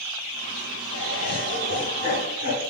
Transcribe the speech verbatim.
(no speech)